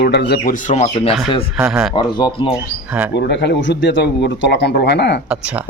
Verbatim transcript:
গরুটার যে পরিশ্রম আছে মেসেজ আর যত্ন, গরুটা খালি ওষুধ দিয়ে তো গরু তলা কন্ট্রোল হয় না। আচ্ছা,